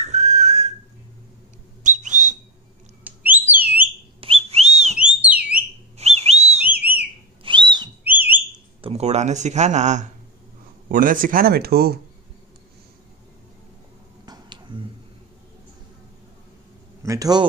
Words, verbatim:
तुमको उड़ाने सिखाया ना, उड़ने सिखाया ना मिठू। मिठू